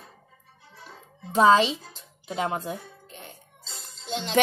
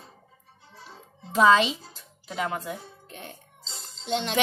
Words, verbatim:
Bite, to dá mazé.